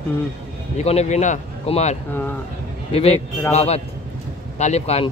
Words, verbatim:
ये कौन है? वीणा कुमार, विवेक रावत, तालिब खान।